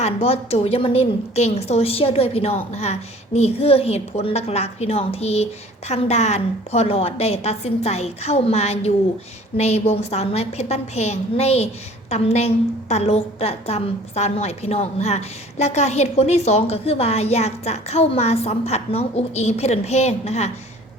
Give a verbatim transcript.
บอสโจยมนินเก่งโซเชียลด้วยพี่น้องนะคะนี่คือเหตุผลหลักๆพี่น้องที่ทางด้านพอหลอดได้ตัดสินใจเข้ามาอยู่ในวงสาวน้อยเพชรบ้านแพงในตำแหน่งตลกประจำสาวน้อยพี่น้องนะคะและก็เหตุผลที่สองก็คือว่าอยากจะเข้ามาสัมผัสน้องอุ๊งอิงเพชรบ้านแพงนะคะ